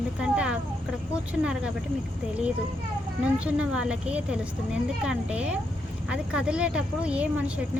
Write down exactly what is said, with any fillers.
ఎందుకంటే అక్కడ కూర్చున్నారు కాబట్టి మీకు తెలియదు, నుంచున్న వాళ్ళకి తెలుస్తుంది. ఎందుకంటే అది కదిలేటప్పుడు ఏ మనిషి